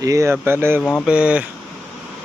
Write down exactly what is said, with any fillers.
ये है पहले वहाँ पे